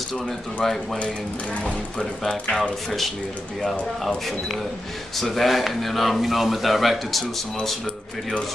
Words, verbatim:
doing it the right way, and, and when you put it back out officially, it'll be out out for good. So that, and then um, you know, I'm a director too, so most of the videos